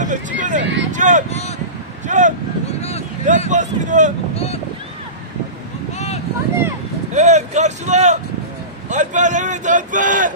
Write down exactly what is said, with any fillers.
Çıkarın. Çık. Çık. Yap baskını. Evet karşıla. Alper, evet Alper.